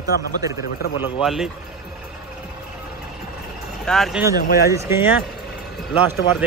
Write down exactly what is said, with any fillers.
हम नंबर तेरे तेरे बेटर बोल लगवा ली टायर चेंज हो जाएंगे आज इसके ही हैं लास्ट बार